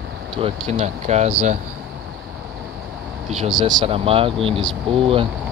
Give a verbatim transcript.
Estou aqui na casa de José Saramago, em Lisboa.